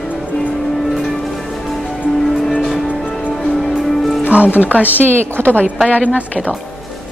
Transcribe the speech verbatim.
あ、昔言葉いっぱいありますけど、